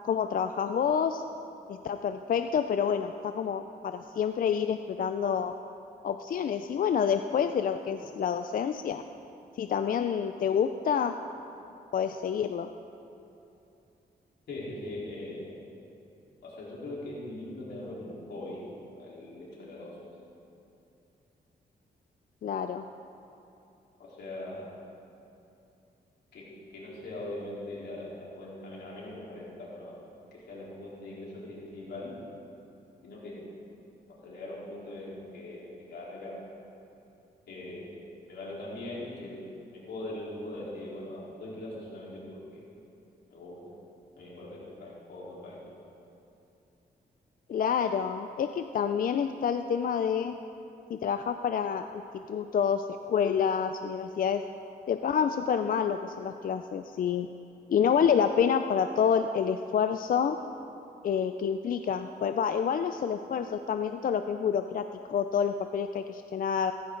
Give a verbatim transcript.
cómo trabajás vos, está perfecto, pero bueno, está como para siempre ir explorando opciones. Y bueno, después de lo que es la docencia, si también te gusta, podés seguirlo. Sí, eh, o sea, yo creo que es lindo tener un hobby, el hecho de la docencia. Claro, O sea, que, que no sea obviamente la, bueno, a mí, a mí no me gustaría en mi caso, ¿no? Que sea la fuente de ingreso principal, sino que, o sea, llegar a un punto en el que mi carrera eh, me vaya tan bien que me puedo dar el lujo de decir, bueno, doy clases solamente porque me gusta, no me importa que me paguen poco, me paguen mucho. claro. Es que también está el tema de si trabajas para institutos, escuelas, universidades, te pagan súper mal lo que son las clases y, y no vale la pena para todo el, el esfuerzo eh, que implica. Pues, va, igual no es solo esfuerzo, es también todo lo que es burocrático, todos los papeles que hay que llenar,